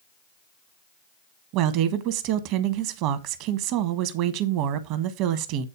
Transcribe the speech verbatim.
While David was still tending his flocks, King Saul was waging war upon the Philistines.